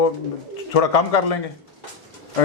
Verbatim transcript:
थोड़ा कम कर लेंगे।